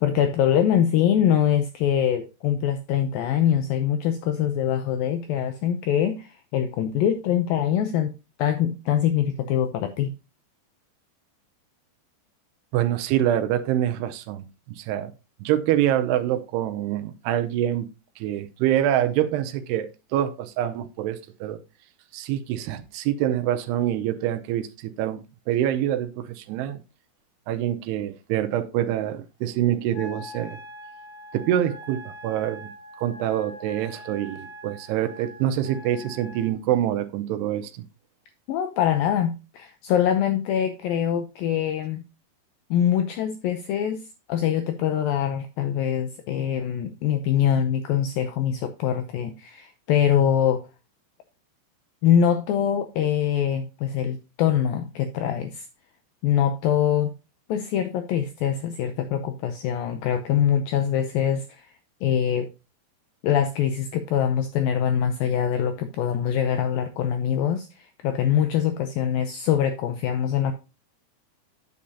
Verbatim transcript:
Porque el problema en sí no es que cumplas treinta años, hay muchas cosas debajo de que hacen que el cumplir treinta años sea tan, tan significativo para ti. Bueno, sí, la verdad tenés razón. O sea, yo quería hablarlo con alguien que estuviera, yo pensé que todos pasábamos por esto, pero sí, quizás sí tenés razón y yo tenga que visitar, un- pedir ayuda de profesional, alguien que de verdad pueda decirme qué debo hacer. Te pido disculpas por haber contado de esto y pues haberte, no sé si te hice sentir incómoda con todo esto. No, para nada. Solamente creo que muchas veces, o sea, yo te puedo dar tal vez em, mi opinión, mi consejo, mi soporte, pero noto eh, pues el tono que traes, noto pues cierta tristeza, cierta preocupación. Creo que muchas veces eh, las crisis que podamos tener van más allá de lo que podamos llegar a hablar con amigos. Creo que en muchas ocasiones sobreconfiamos en la